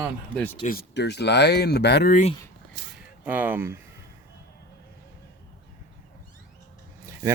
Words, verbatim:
There's there's, there's light in the battery. Um,